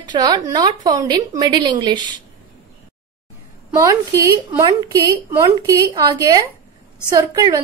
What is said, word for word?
not found in Middle English. Monkey, monkey, monkey ஆகிய சொற்கள்